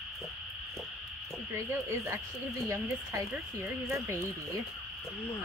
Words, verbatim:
Grey Goat is actually the youngest tiger here. He's our baby.